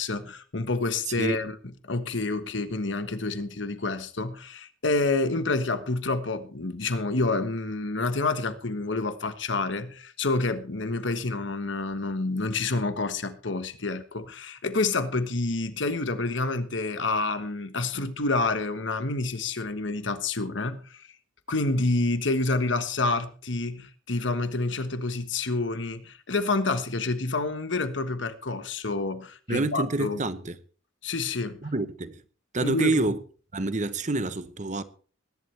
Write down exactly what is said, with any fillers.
un po' Sì. queste okay, okay, quindi anche tu hai sentito di questo. Ehm, in pratica purtroppo, mhmm, diciamo io è, mhmm, una tematica a cui mi volevo affacciare, solo che nel mio paesino non non non ci sono corsi appositi, ecco. E quest'app ti ti aiuta praticamente a mhmm, a strutturare una mini sessione di meditazione, quindi ti aiuta a rilassarti, ti fa mettere in certe posizioni ed è fantastica, cioè ti fa un vero e proprio percorso Veramente riguardo interessante. sì, sì. Veramente. Dato Un che vero io la meditazione la sottovaluto